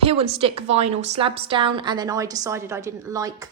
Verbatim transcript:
peel and stick vinyl slabs down, and then I decided I didn't like